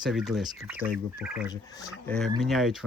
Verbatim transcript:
Це від лиски, так якби похоже. Е, міняють